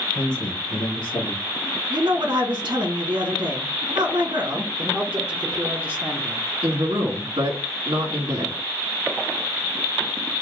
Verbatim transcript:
Lindsay, I don't understand. You know what I was telling you the other day about my girl? It helped up to get your understanding. In her room, but not in bed.